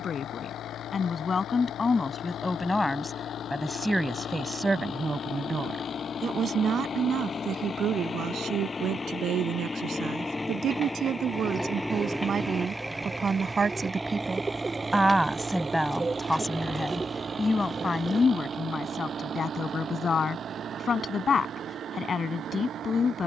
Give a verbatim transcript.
bravely, and was welcomed almost with open arms by the serious-faced servant who opened the door. It was not enough that he brooded while she went to bathe and exercise. The dignity of the words imposed mightily upon the hearts of the people. "Ah," said Belle, tossing her head, "you won't find me working myself to death over a bazaar." Front to the back had added a deep blue bow